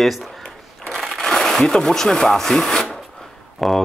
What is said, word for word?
Tieto bočné pásy